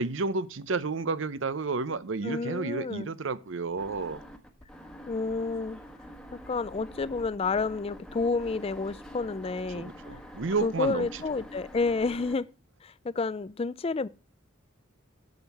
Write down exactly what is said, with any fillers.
"이 정도면 진짜 좋은 가격이다. 그거 얼마" 뭐 이렇게 계속 이러 음. 이러더라고요. 음. 약간 어찌 보면 나름 이렇게 도움이 되고 그쵸, 싶었는데 그쵸. 의욕만 그거를 또 넘치죠. 이제 예. 약간 눈치를